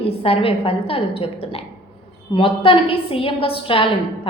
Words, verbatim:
ఈ సర్వే ఫలితాలు చెప్తున్నాయి. మొత్తానికి సీఎంగా స్టాలిన్